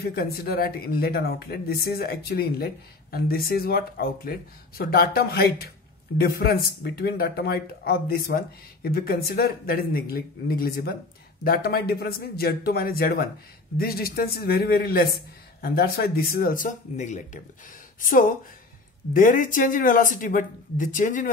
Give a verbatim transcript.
if you consider at inlet and outlet, this is actually inlet and this is what outlet. So datum height difference between datum height of this one, if you consider, that is negligible. Datum height difference means Z two minus Z one. This distance is very very less, and that's why this is also neglectable. So there is change in velocity, but the change in